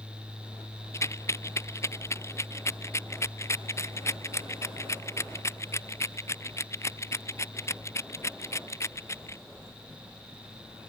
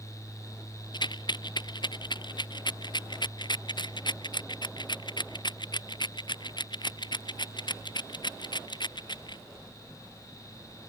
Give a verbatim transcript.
(no speech)